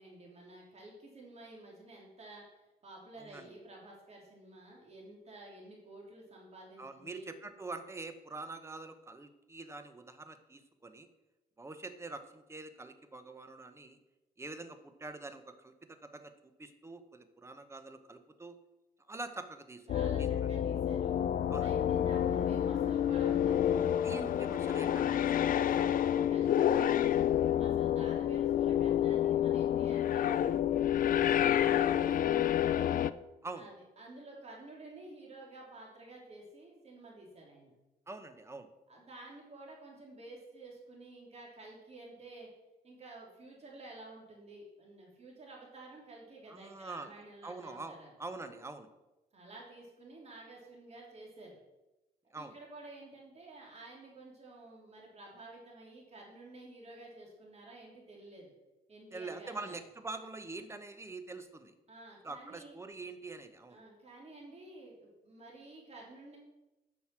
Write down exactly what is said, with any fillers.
అండి. మన 'కల్కి' సినిమా ఈ మధ్యన ఎంత పాపులర్ అయ్యి, అవునండి. 'ప్రభాస్' గారి సినిమా ఎంత ఎన్ని కోట్లు అవును. మీరు సంపాదించింది. చెప్పినట్టు అంటే పురాణ గాథలు 'కల్కి' దాని ఉదాహరణ తీసుకొని, భవిష్యత్తుని రక్షించేది 'కల్కి భగవానుడు' అని ఏ విధంగా పుట్టాడు, దాన్ని ఒక కల్పిత కథంగా చూపిస్తూ, కొన్ని పురాణ గాథలు కలుపుతూ చాలా చక్కగా తీస్ చాలా చక్కగా తీశారండి. తీశారు. అవునండి. అయితే దాంట్లో విమర్శలు కూడా ఉన్నాయండి. ఏం విమర్శలేంటండి విమర్శలు? కల్కి అసలు దాని పేరు సూరకర్ణ అని మన ఎన్టీఆర్‌కి అవును. అది. అందులో కర్ణుడిని హీరోగా పాత్రగా చేసి సినిమా తీశారాయన. అవునండి. అవును. ఆహ్, దాన్ని కూడా కొంచెం బేస్ చేసుకొని ఇంకా 'కల్కి' అంటే ఇంకా ఫ్యూచర్‌లో ఎలా ఉంటుంది? అన్న ఫ్యూచర్ అవతారం 'కల్కి' ఆ! కదా! ఇంక రామాయణంలో అవును. అవు అవతారాలు. అవునండి. అవును. అలా తీసుకొని నాగార్జున గారు చేశారు. అవును. ఇక్కడ కూడా ఏంటంటే ఆయన్ని కొంచెం మరి ప్రభావితమయ్యి కర్ణుడినే హీరోగా చేసుకున్నారా ఏంటి తెలియలేదు. తెల్లే ఎన్టీఆర్ అంటే మన గారిలాగా. నెక్స్ట్ భాగంలో ఏంటనేది తెలుస్తుంది. ఆ! సో, అక్కడ కానీ స్టోరీ ఏంటి అనేది. ఆ! అవును. కానీ అండి మరీ కర్ణుడిని